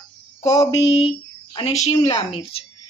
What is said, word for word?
કોબી અને શિમલા મિર્ચ.